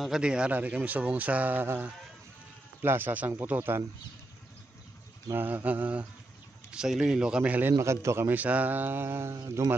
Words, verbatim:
Mga kadi, arari kami subong sa plaza sang Pututan. Ma, uh, sa Iloilo kami halin makadto kami sa Dumal.